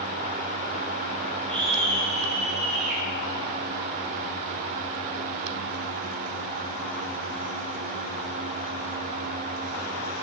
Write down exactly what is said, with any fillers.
(no speech)